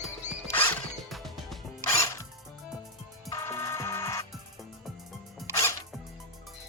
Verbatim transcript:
(no speech)